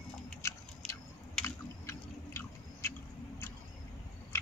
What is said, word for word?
(no speech)